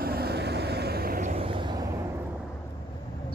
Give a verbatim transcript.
(no speech)